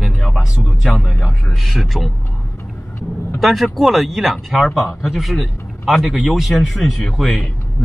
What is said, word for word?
那你要把速度降的要是适中。但是过了一两天吧，它就是按这个优先顺序会